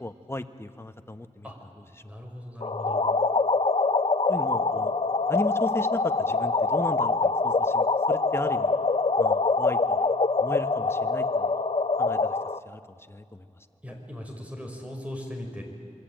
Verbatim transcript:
こは怖いっていう考え方を持ってみたらどうでしょうか。なるほどなるほど。というのも、こう、何も挑戦しなかった自分ってどうなんだろうっていうのを想像してみると、それってある意味、まあ、怖いと思えるかもしれないっていうのを考えた一つじゃあるかもしれないと思いました。いや、今ちょっとそれを想像してみて、